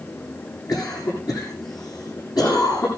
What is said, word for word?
(no speech)